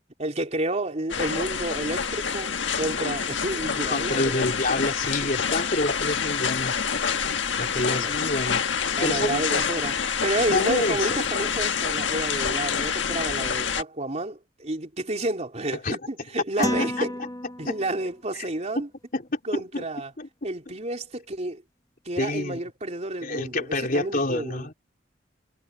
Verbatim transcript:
El que creó el, el mundo eléctrico contra el Contra el diablo. del diablo, sí, está, pero la pelea es muy buena. La pelea es muy buena. Sí, la Esa, verdad, ya fuera. Pero hey, una de mis ¿sabes? favoritas también fue esta, la, la de la primera temporada, la de Aquaman. ¿Y qué estoy diciendo? La de la de Poseidón contra el pibe este que, que era el Sí, mayor perdedor del el que mundo. Ese perdía también todo, estuvo. ¿no?